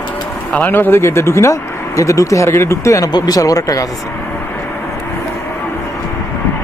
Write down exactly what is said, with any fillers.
আলামিন বাসাতে গেটে ঢুকি না, গেটে ঢুকতে হের গেটে ঢুকতে বিশাল বড় একটা গাছ আছে।